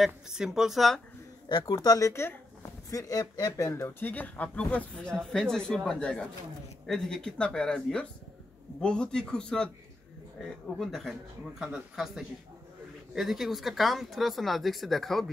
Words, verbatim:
एक सिंपल सा एक कुर्ता लेके फिर ए, ए पहन लो, ठीक है, आप लोगों का फैंसी सूट बन जाएगा। ये देखिए कितना प्यारा है व्यूअर्स, बहुत ही खूबसूरत। उगुन दिखाएं, उगुन खास देखिए, ये देखिए उसका काम थोड़ा सा नाजुक से दिखाओ।